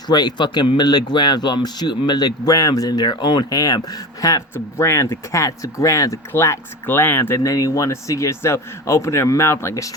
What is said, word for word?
straight fucking milligrams while I'm shooting milligrams in their own ham. Haps of grams, the cats of grams, the clacks, glands, and then you want to see yourself open their mouth like a